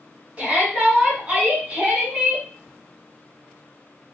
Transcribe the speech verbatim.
ten dollars? Are you kidding me?